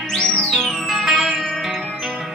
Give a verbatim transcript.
(no speech)